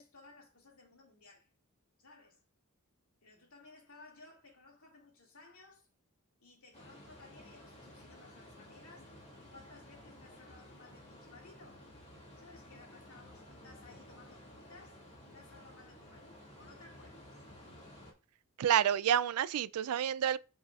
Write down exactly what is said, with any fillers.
todas las cosas del mundo mundial, ¿sabes? Pero tú también estabas, yo te conozco hace muchos años y te conozco también y hemos sido nuestras amigas. ¿Cuántas veces me has hablado mal de tu marido? ¿Sabes que ahora estábamos juntas ahí tomando juntas? Me has hablado mal de tu marido, ¿o no te acuerdas? Claro, y aún así, tú sabiendo el